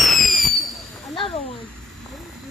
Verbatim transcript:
Another one.